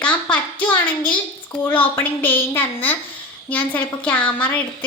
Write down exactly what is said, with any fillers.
എടുക്കാൻ പറ്റുവാണെങ്കിൽ school opening ഡേയിൻ്റെ അന്ന് ഞാൻ ചിലപ്പോൾ ക്യാമറ എടുത്ത്